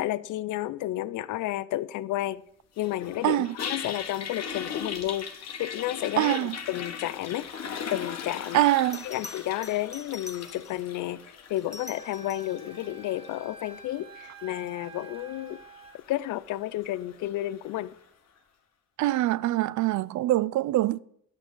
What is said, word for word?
phải là chia nhóm từng nhóm nhỏ ra tự tham quan, nhưng mà những cái điểm À. nó sẽ là trong cái lịch trình của mình luôn. Thì nó sẽ giống như À. là từng trạm ấy, từng trạm À. các anh chị đó đến mình chụp hình nè, thì vẫn có thể tham quan được những cái điểm đẹp ở Phan Thiết mà vẫn kết hợp trong cái chương trình team building của mình. À, à, à, cũng đúng, cũng đúng.